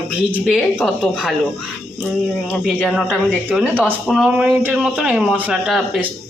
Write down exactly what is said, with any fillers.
ভিজবে তত ভালো। ভেজানোটা আমি দেখতে পাই না, দশ পনেরো মিনিটের মতন এই মশলাটা পেস্ট